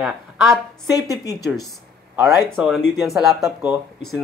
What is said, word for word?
At safety features. Alright, so nandito yan sa laptop ko. Isin